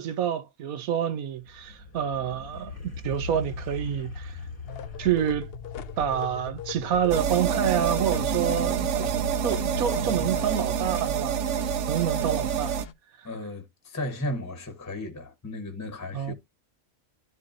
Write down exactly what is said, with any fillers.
及到，比如说你，呃，比如说你可以去打其他的帮派啊，或者说就就就能当老大了，是吧？能不能当老大？呃，在线模式可以的，那个那个还是有。哦